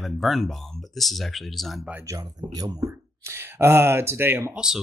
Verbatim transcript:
and Birnbaum, but this is actually designed by Jonathan Gilmour. Uh, today I'm also